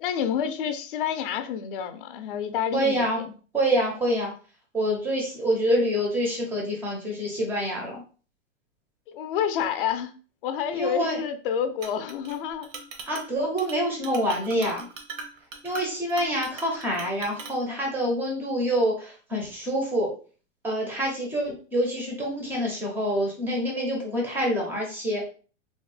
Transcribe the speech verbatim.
那你们会去西班牙什么地儿吗？还有意大利会呀，那边？会呀，会呀。我最喜我觉得旅游最适合的地方就是西班牙了，为啥呀？我还以因为为是德国。啊，德国没有什么玩的呀。因为西班牙靠海，然后它的温度又很舒服，呃，它其实就尤其是冬天的时候，那那边就不会太冷，而且